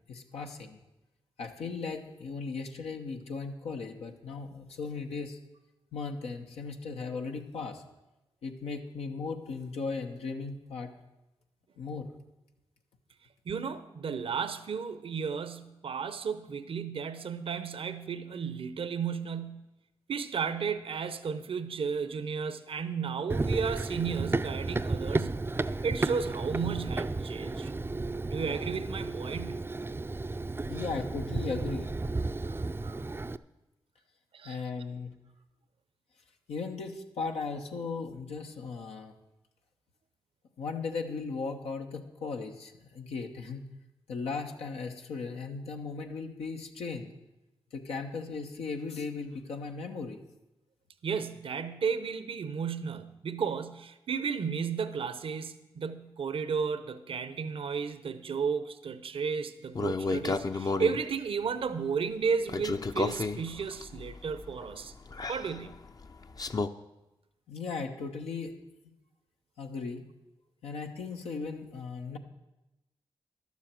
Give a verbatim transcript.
is passing. I feel like only yesterday we joined college, but now so many days, months, and semesters have already passed. It makes me more to enjoy and dreaming part more. You know, the last few years pass so quickly that sometimes I feel a little emotional. We started as confused ju- juniors and now we are seniors guiding others. It shows how much has changed. Do you agree with my point? Yeah, I totally agree. And even this part, I also just uh, one day that we'll walk out of the college gate, the last time as student, and the moment will be strange. The campus will see every day will become a memory. Yes, that day will be emotional because we will miss the classes, the corridor, the canteen noise, the jokes, the stress, the When I wake up in the questions, morning, everything, even the boring days I will drink a feel coffee, precious later for us. What do you think? smoke. Yeah, I totally agree, and I think so. Even uh,